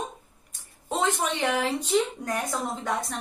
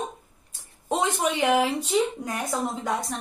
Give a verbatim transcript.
O esfoliante, né, são novidades na